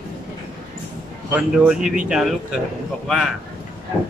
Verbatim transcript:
คอนโดที่วิจารณ์ลูกเขยผมบอกว่า